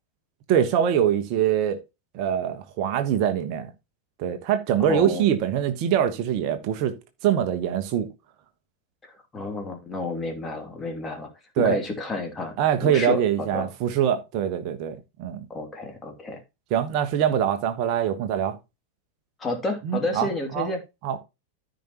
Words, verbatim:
对，稍微有一些呃滑稽在里面。对，它整个游哦戏本身的基调其实也不是这么的严肃。哦，那我明白了，我明白了，我可以对，去看一看哎，可以了辐射。解一下好的辐射。对对对对，嗯，，OK OK，行，那时间不早，咱回来有空再聊。好的好嗯，的，谢谢你好，好，的推荐。好。